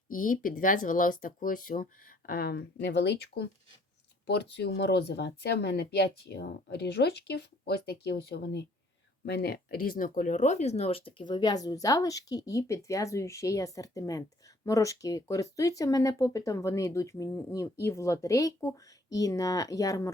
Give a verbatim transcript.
і підв'язувала ось таку ось невеличку порцію морозива. Це в мене п'ять ріжочків, ось такі ось вони у мене різнокольорові, знову ж таки вив'язую залишки і підв'язую ще й асортимент. Морожки користуються в мене попитом, вони йдуть мені і в лотерейку, і на ярмарку.